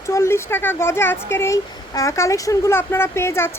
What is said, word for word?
চল্লিশ টাকা গজে আজকের এই কালেকশনগুলো আপনারা পেয়ে যাচ্ছেন।